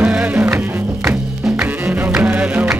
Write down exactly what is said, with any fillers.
velho, meu velho.